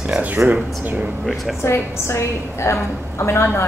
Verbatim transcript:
Yeah, it's true. It's true. So, so um, I mean, I know